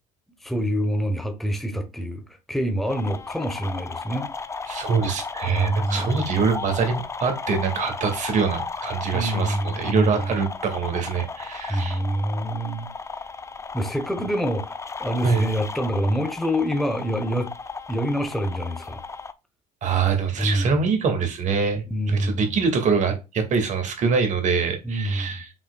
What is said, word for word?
そういうものに発展してきたっていう経緯もあるのかもしれないですね。そうですね。なんかそういうのっていろいろ混ざり合ってなんか発達するような感じがしますので、いろいろあるんだものですね。うん、せっかくでもあれですね、はい、やったんだからもう一度今や、や、やり直したらいいんじゃないですか。ああ、でも確かにそれもいいかもですね。うん、ちょっとできるところがやっぱりその少ないので、うん